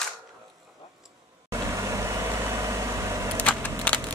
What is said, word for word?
(no speech)